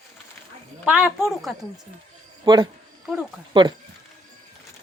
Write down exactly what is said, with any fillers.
पाया पडू का तुमचं? पड पडू का? पड